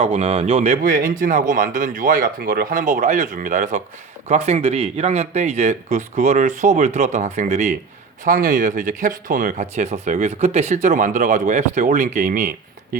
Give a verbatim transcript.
하고는 요 내부의 엔진하고 만드는 유아이 같은 거를 하는 법을 알려줍니다. 그래서 그 학생들이 일 학년 때 이제 그 그거를 수업을 들었던 학생들이 사 학년이 돼서 이제 캡스톤을 같이 했었어요. 그래서 그때 실제로 만들어가지고 앱스토어에 올린 게임이 이